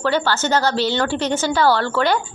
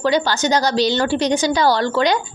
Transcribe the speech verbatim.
করে পাশে থাকা বেল নোটিফিকেশনটা অল করে